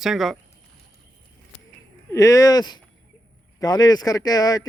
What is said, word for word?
ਸਿੰਘ ਇਹ ਗੱਲ ਇਸ ਕਰਕੇ ਹੈ ਕਿ